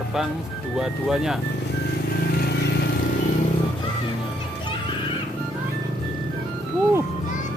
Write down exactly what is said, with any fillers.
terbang dua-duanya. Uh.